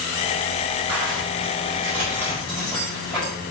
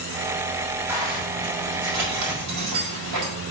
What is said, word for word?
(no speech)